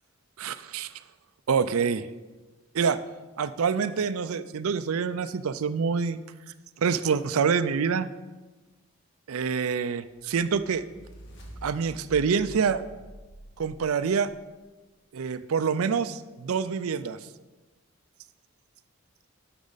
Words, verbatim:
Ok. Mira, actualmente, no sé, siento que estoy en una situación muy responsable de mi vida. Eh, siento que a mi experiencia compraría eh, por lo menos dos viviendas.